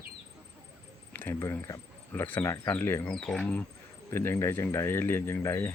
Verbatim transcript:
ให้เบิ่งครับลักษณะการเลี้ยงของผมเป็นอย่างใดจังใดเลี้ยงอย่างใด